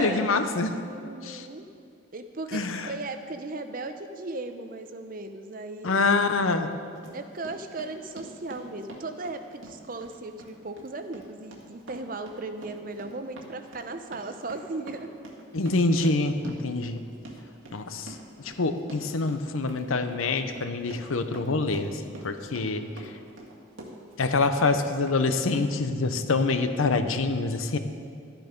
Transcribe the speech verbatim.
Que massa! E porque foi a época de rebelde e de emo, mais ou menos. Aí, ah! É porque eu acho que eu era antissocial mesmo. Toda época de escola, assim, eu tive poucos amigos. E intervalo pra mim era o melhor momento pra ficar na sala sozinha. Entendi, entendi. Nossa. Tipo, ensino fundamental e médio, pra mim, desde foi outro rolê, assim. Porque é aquela fase que os adolescentes estão meio taradinhos, assim.